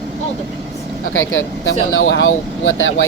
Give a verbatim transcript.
all depends. Okay, good. Then so, we'll know how what that white